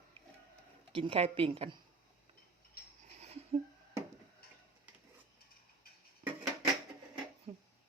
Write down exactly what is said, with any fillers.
กินไข่ปิ้งกัน